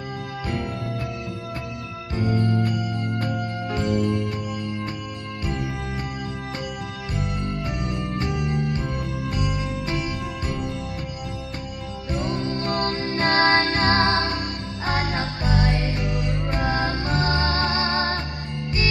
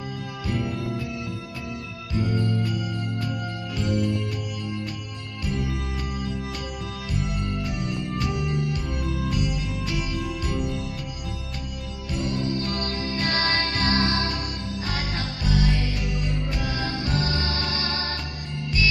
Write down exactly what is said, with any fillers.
(no speech)